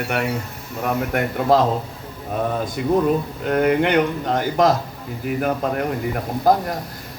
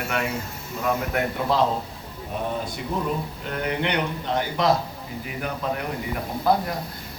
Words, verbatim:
Tayong, marami tayong trabaho. Uh, siguro, eh, ngayon, uh, iba. Hindi na pareho, hindi na kumpanya,